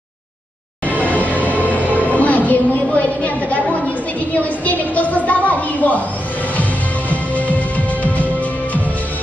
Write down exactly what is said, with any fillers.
Магия моего элемента гармонии соединилась с теми, кто создавали его.